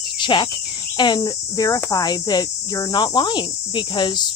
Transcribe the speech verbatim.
check and verify that you're not lying, because